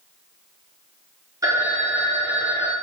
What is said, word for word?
(no speech)